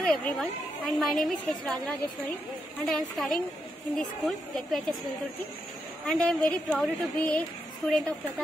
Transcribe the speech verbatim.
Hello everyone, and my name is H. Rajarajeshwari, and I am studying in the school Z P H S Velturti, and I am very proud to be a student of Pratap.